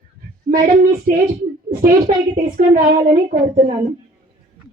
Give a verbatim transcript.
Madam మీ stage stage పైకి తీసుకొని రావాలని కోరుతున్నాను.